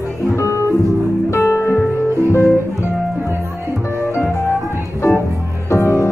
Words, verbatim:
(no speech)